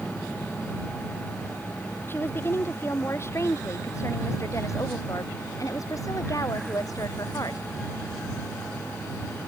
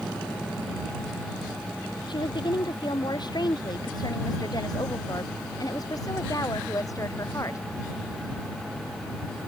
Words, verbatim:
She was beginning to feel more strangely concerning Mister Dennis Oglethorpe, and it was Priscilla Gower who had stirred her heart.